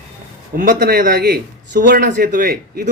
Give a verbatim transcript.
ಒಂಬತ್ತನೆಯದಾಗಿ ಸುವರ್ಣ ಸೇತುವೆ. ಇದು